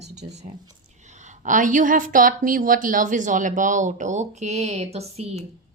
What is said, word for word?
messages है. Uh, you have taught me what love is all about. Okay, तो see.